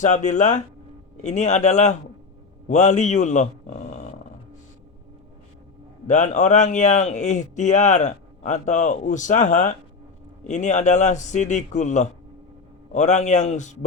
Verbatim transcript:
Abdillah ini adalah waliullah. Dan orang yang ikhtiar atau usaha ini adalah sidikullah, orang yang